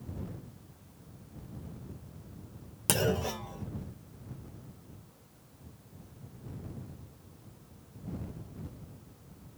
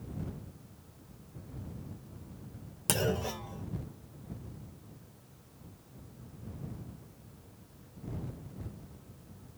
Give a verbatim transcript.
(no speech)